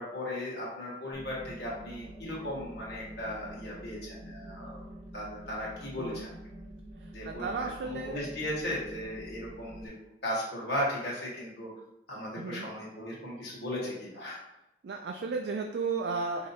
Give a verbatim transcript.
পরে আপনার পরিবার থেকে আপনি কিরকম মানে একটা ইয়া পেয়েছেন? আ তা তারা কি বলেছে আপনাকে? যে না তারা পরিবার কোন আসলে উপদেশ দিয়েছে যে এরকম যে কাজ করবা ঠিক আছে কিন্তু হু, আমাদেরকেও হু। সময় দিবো এরকম কিছু বলেছে কিনা? না আসলে যেহেতু আ